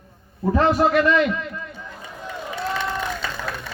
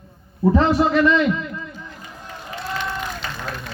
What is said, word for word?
ઉઠાવશો કે નહીં?